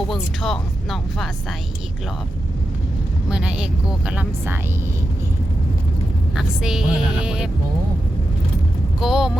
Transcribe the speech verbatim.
เบิ่งท้องน้องฟ้าใสอีกรอบเมื่อนายเอกโกกระลำใสอักเสบโกมือ